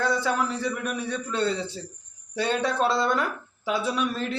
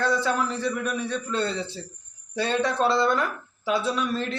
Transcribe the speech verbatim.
দেখা যাচ্ছে আমার নিজের ভিডিও নিজে প্লে হয়ে যাচ্ছে, তো এটা করা যাবে না। তার জন্য মিডিয়া